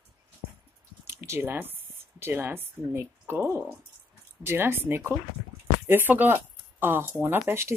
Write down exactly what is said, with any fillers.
Jealous, jealous, Nicole. Jealous, Nicole. Eu forgot. Ah, hon har bäst